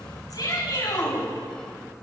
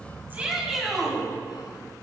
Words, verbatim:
Damn you!